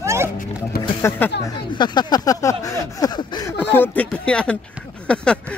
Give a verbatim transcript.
Kutik na yan.